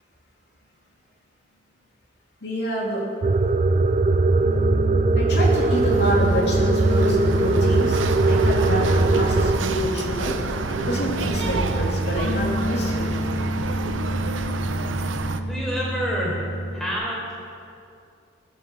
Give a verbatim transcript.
They have. I try to eat a lot of vegetables, fruits, and proteins. I cut down on processed food and sugar. It doesn't taste like it hurts, but I know it miss it. Do you ever have